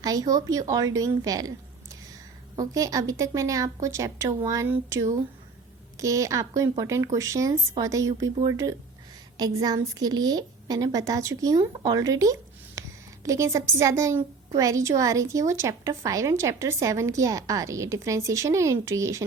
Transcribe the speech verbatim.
I hope you all doing well. Okay, अभी तक मैंने आपको चैप्टर वन टू के आपको important questions for the UP board exams के लिए मैंने बता चुकी हूँ ऑलरेडी, लेकिन सबसे ज़्यादा इंक्वायरी जो आ रही थी वो chapter five and chapter seven की आ रही है, डिफरेंशिएशन एंड इंटीग्रेशन।